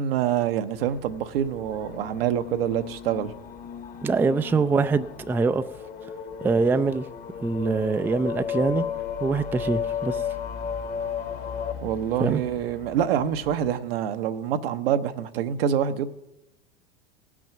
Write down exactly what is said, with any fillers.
آه، يعني فاهم طباخين و- وعمالة وكده اللي هتشتغل. لا يا باشا، هو واحد هيقف آه، يعمل ال- يعمل الاكل يعني، وواحد كاشير بس. والله فاهم. م- لا يا عم مش واحد، احنا لو مطعم بقى احنا محتاجين كذا واحد يطبخ.